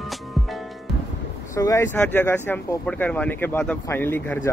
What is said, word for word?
so guys हर जगह से हम पोपट करवाने के बाद अब फाइनली घर जा